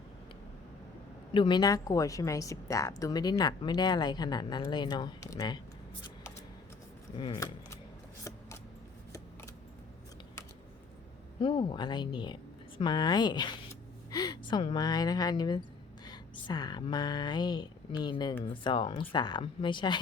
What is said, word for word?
ดูไม่น่ากลัวใช่ไหมสิบดาบดูไม่ได้หนักไม่ได้อะไรขนาดนั้นเลยเนาะเห็นไหมอืมโอ้อะไรเนี่ยไม้สองไม้นะคะอันนี้เป็นสามไม้นี่หนึ่งสองสามไม่ใช่